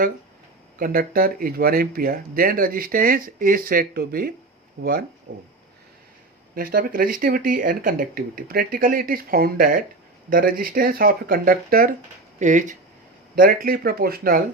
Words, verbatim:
conductor is one ampere, then resistance is said to be one ohm. Next topic, resistivity and conductivity. Practically it is found that the resistance of a conductor is directly proportional